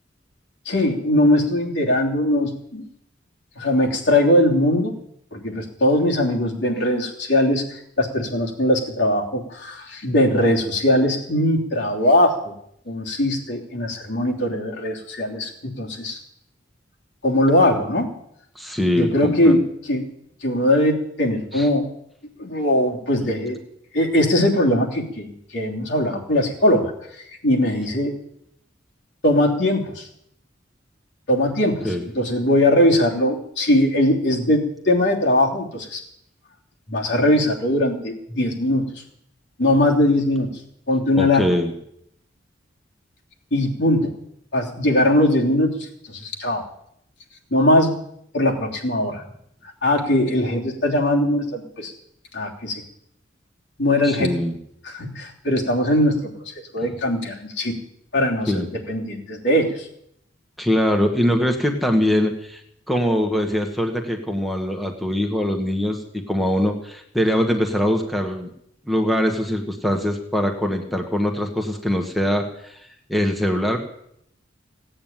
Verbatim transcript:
Sí, no me estoy enterando, no, o sea, me extraigo del mundo, porque pues todos mis amigos ven redes sociales, las personas con las que trabajo ven redes sociales, mi trabajo consiste en hacer monitoreo de redes sociales, entonces, ¿cómo lo hago, no? Yo Sí, creo comprendo. que, que, que uno debe tener como, como, pues de, e- este es el problema que, que, que hemos hablado con la psicóloga, y me dice, toma tiempos, toma tiempos. Sí, Entonces voy a revisarlo. Si es de tema de trabajo, entonces vas a revisarlo durante diez minutos, no más de diez minutos. Ponte una ok, alarma y punto. Llegaron los diez minutos, entonces chao. No más por la próxima hora. Ah, que el jefe está llamando, pues, ah, que se muera el sí, jefe. Pero estamos en nuestro proceso de cambiar el chip para no ser cl- dependientes de ellos. claro. ¿Y no crees que también, como decías tú ahorita, que como a, lo- a tu hijo, a los niños y como a uno, deberíamos de empezar a buscar lugares o circunstancias para conectar con otras cosas que no sea el celular?